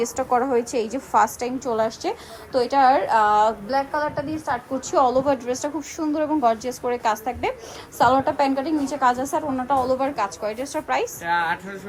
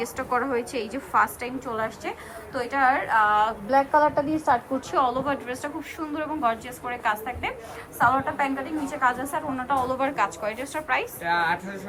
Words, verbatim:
Stock করা হয়েছে, এই যে ফার্স্ট টাইম চলে আসছে। তো এটার ব্ল্যাক কালারটা দিয়ে স্টার্ট করছি। অল ওভার ড্রেসটা খুব সুন্দর এবং গর্জিয়াস করে কাজ থাকবে। সালোয়ারটা প্যান কাটিং, নিচে কাজ আছে, আর অন্যটা অল ওভার কাজ করে। ড্রেসটার প্রাইস আঠারোশো